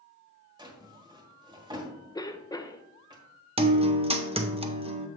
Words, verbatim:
(no speech)